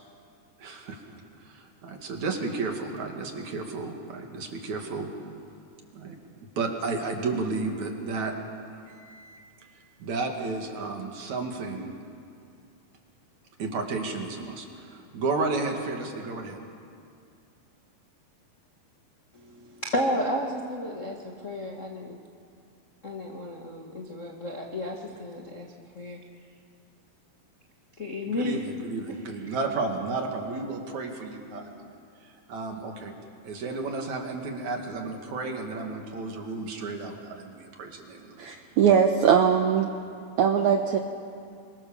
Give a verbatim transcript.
All right, so just be careful, right? Just be careful, right? Just be careful, right? But I, I do believe that that, that is um, something, impartation is a must. Go right ahead, fearlessly, go right ahead. Uh, I was just going to ask for prayer. I didn't, I didn't want to um, interrupt, but I, yeah, I was just going to ask for prayer. Good evening. Good evening, good evening, good evening. Not a problem, not a problem. We will pray for you. Not a problem. Um, okay. Is there anyone else have anything to add? Because I'm going to pray and then I'm going to close the room straight out. Hallelujah. Praise the name of the Lord. Yes, um, I would like to